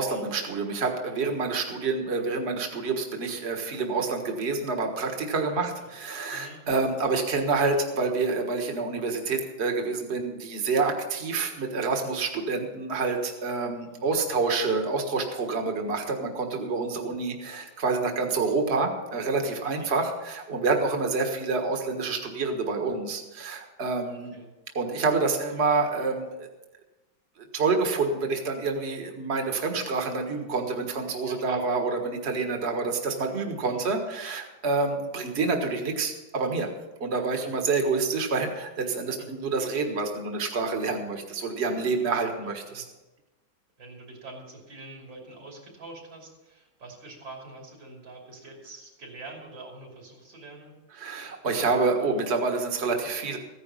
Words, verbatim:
Ausland im Studium. Ich habe während meines Studien, während meines Studiums bin ich viel im Ausland gewesen, aber Praktika gemacht. Ähm, aber ich kenne halt, weil, wir, weil ich in der Universität äh, gewesen bin, die sehr aktiv mit Erasmus-Studenten halt ähm, Austausche, Austauschprogramme gemacht hat. Man konnte über unsere Uni quasi nach ganz Europa, äh, relativ einfach. Und wir hatten auch immer sehr viele ausländische Studierende bei uns. Ähm, und ich habe das immer ähm, toll gefunden, wenn ich dann irgendwie meine Fremdsprachen dann üben konnte, wenn Franzose da war oder wenn Italiener da war, dass ich das mal üben konnte. Ähm, bringt denen natürlich nichts, aber mir. Und da war ich immer sehr egoistisch, weil letzten Endes bringt nur das Reden was, wenn du eine Sprache lernen möchtest oder die am Leben erhalten möchtest. Wenn du dich da mit so vielen Leuten ausgetauscht hast, was für Sprachen hast du denn da bis jetzt gelernt oder auch nur versucht zu lernen? Ich habe, oh, mittlerweile sind es relativ viele.